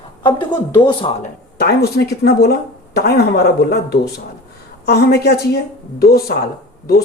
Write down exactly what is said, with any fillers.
अब देखो दो साल है, टाइम उसने कितना बोला, टाइम हमारा बोला दो साल। अब हमें क्या चाहिए, दो साल, दो